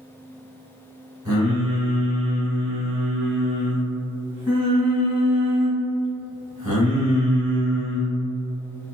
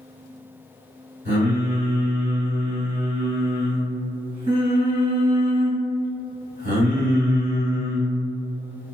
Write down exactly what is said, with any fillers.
Hmm. Hmm. Hmm.